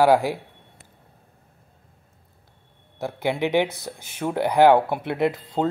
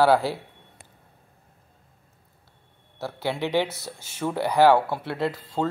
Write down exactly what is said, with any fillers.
आहे तर candidates should have completed full